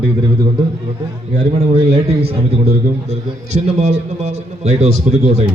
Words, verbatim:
தெரிவித்துக் கொண்டு அருமையான முறையில் லைட்டிங்ஸ் அமைத்துக் கொண்டிருக்கும் சின்னமால் லைட் ஹவுஸ் புதுக்கோட்டை.